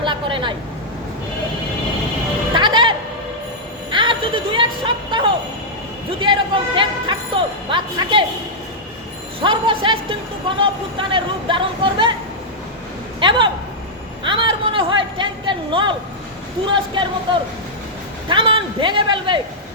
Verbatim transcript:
করে নাই তাদের আর যদি দুই এক সপ্তাহ যদি এরকম ট্যাগ থাকতো বা থাকে, সর্বশেষ কিন্তু গণ অভ্যুত্থানের রূপ ধারণ করবে এবং আমার মনে হয় ট্যাঙ্কের নল তুরস্কের মতো কামান ভেঙে ফেলবে।